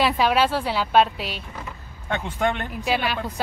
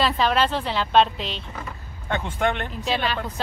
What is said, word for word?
Lanzabrazos en la parte ajustable interna, sí, ajustable.